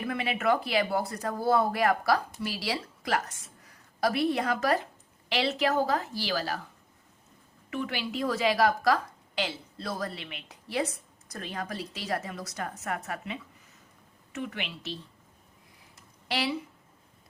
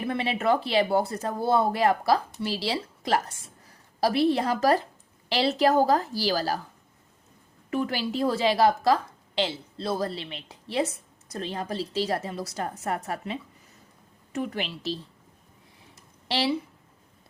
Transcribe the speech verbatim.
में मैंने ड्रॉ किया है बॉक्स जैसा, वो हो गया आपका मीडियन क्लास। अभी यहाँ पर एल क्या होगा, ये वाला टू ट्वेंटी हो जाएगा आपका एल लोअर लिमिट। यस, चलो यहाँ पर लिखते ही जाते हैं हम लोग साथ साथ में। To twenty N